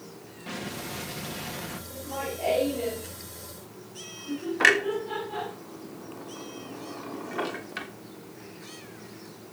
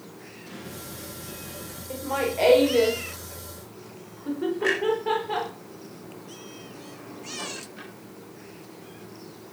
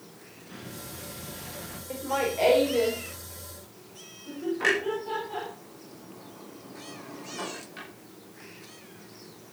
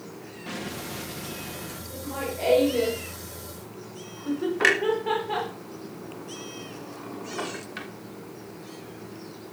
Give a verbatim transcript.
It's my anus.